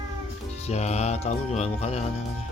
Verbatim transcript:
시작. 까불지 말고 가자 가자 가자.